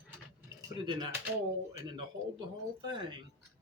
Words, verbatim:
put it in that hole, and then to hold the whole thing,